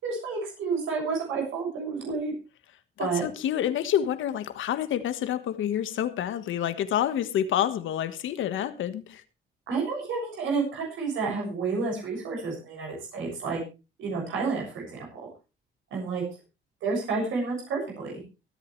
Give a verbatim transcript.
here's my excuse. It wasn't my fault I was late. That's so But cute. It makes you wonder, like, how did they mess it up over here so badly? Like, it's obviously possible. I've seen it happen. I know, yeah, me too, and in countries that have way less resources than the United States, like, you know, Thailand, for example, and, like, their SkyTrain runs perfectly.